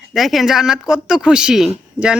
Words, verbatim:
দেখেন জান্নাত কত খুশি।